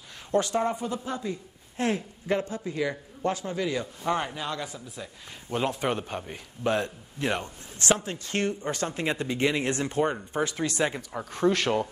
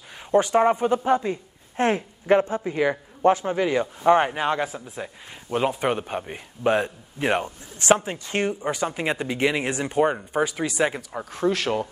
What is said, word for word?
Or start off with a puppy. Hey, I got a puppy here. Watch my video. All right, now I got something to say. Well, don't throw the puppy. But, you know, something cute or something at the beginning is important. First three seconds are crucial